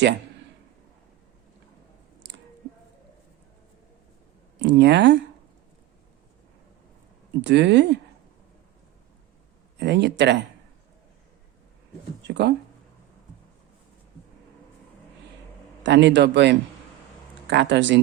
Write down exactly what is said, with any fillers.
Ще. un, deux, adanya tre. Cukup? Tani dobojmë katër